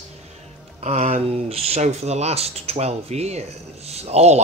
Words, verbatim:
And so for the last twelve years, all